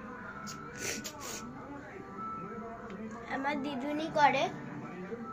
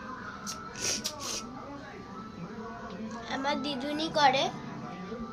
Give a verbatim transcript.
আমার দিদুনি করে।